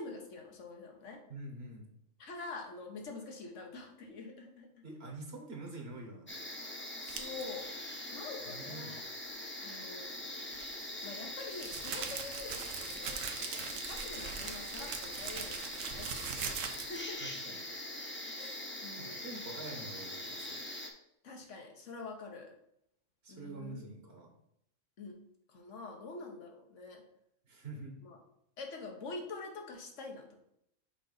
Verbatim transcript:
が好きなの、小学生なのね。うんうん。ただ、あの、めっちゃ難しい歌歌うっていう。え、アニソンってむずいの多いよな。そう、なんかね、まあ、やっぱり、確かに、それはわかる。それがむずいんかな。うん、かな。どうなんだろうね。まあ、え、てか、ボイトレとかしたいなと。